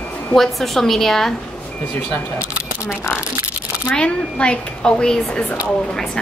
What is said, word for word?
What social media? Is your Snapchat. Oh my god. Ryan, like, always is all over my Snapchat.